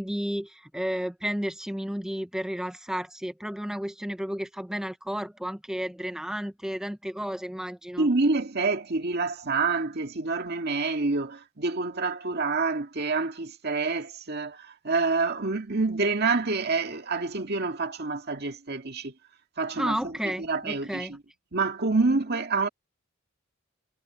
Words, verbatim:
di eh, prendersi minuti per rilassarsi, è proprio una questione proprio che fa bene al corpo, anche è drenante, tante cose, Sì, immagino. mille effetti, rilassante, si dorme meglio, decontratturante, antistress, eh, drenante, è- ad esempio io non faccio massaggi estetici, faccio Ah, ok, massaggi ok. terapeutici, ma comunque ha